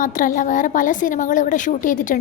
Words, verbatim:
മാത്രമല്ല വേറെ പല സിനിമകളും ഇവിടെ ഷൂട്ട് ചെയ്തിട്ടുണ്ട്.